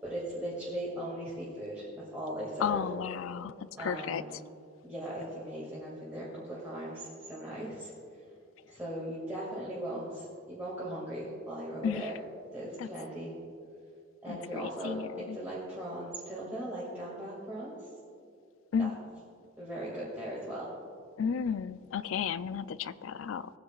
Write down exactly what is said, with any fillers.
but it's literally only seafood. That's all they serve. Oh, wow. That's perfect. Um, yeah, it's amazing. I've been there a couple of times. So nice. So you definitely won't, you won't go hungry while you're over there. There's that's, plenty. And if you're also into like prawns, pilpil, like gamba prawns, mm. that's very good there as well. Mm. Okay, I'm going to have to check that out.